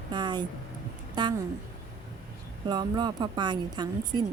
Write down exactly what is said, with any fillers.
ลายตั้งล้อมรอบพระปรางอยู่ทั้งสิ้น